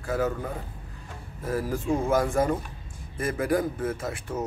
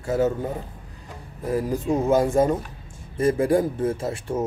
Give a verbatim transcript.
ከለሩና ንጹህ ዋንዛ ነው። ይሄ በደንብ ታሽቶ